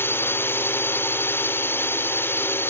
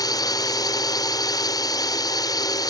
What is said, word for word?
(no speech)